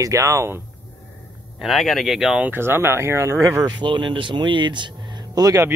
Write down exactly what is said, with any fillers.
He's gone. And I gotta get going because I'm out here on the river floating into some weeds. But look how beautiful.